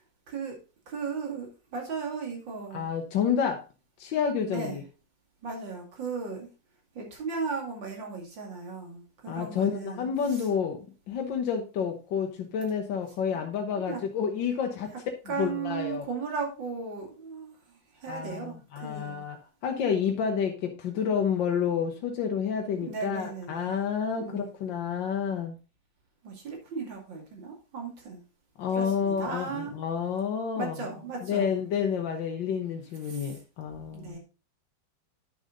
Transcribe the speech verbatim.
그, 그, 맞아요, 이거. 아, 정답. 치아 교정기. 네, 맞아요. 그, 투명하고 뭐 이런 거 있잖아요. 아, 저는 한 번도 해본 적도 없고, 주변에서 거의 안 봐봐가지고, 이거 자체 몰라요. 고무라고 해야 돼요. 아, 아, 하기야 입안에 이렇게 부드러운 걸로 소재로 해야 되니까. 네네네. 아, 그렇구나. 뭐 실리콘이라고 해야 되나? 아무튼 어, 그렇습니다. 어, 어. 맞죠? 맞죠? 네, 네네, 맞아요. 일리 있는 질문이에요. 어. 네.